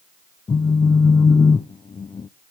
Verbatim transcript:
(no speech)